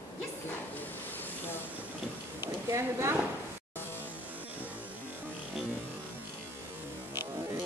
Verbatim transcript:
Yes. Ok, Huda?